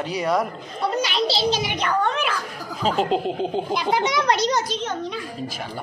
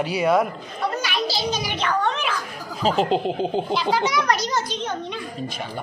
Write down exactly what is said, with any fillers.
ये यार अब नाइन टेन के अंदर क्या होगा मेरा लगता है बड़ी भी हो चुकी होगी ना इंशाल्लाह।